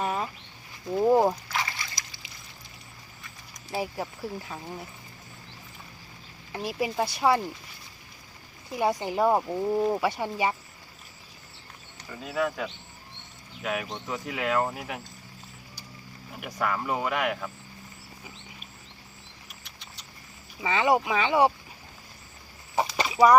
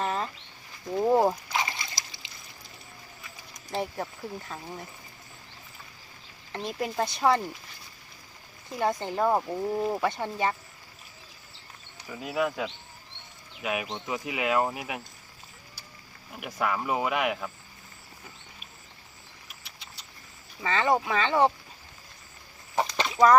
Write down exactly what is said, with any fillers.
อ๋อโอ้ได้เกือบครึ่งถังเลยอันนี้เป็นปลาช่อนที่เราใส่รอบโอ้ปลาช่อนยักษ์ตัวนี้น่าจะใหญ่กว่าตัวที่แล้วนี่น่าจะสามโลได้ครับหมาหลบหมาหลบว้า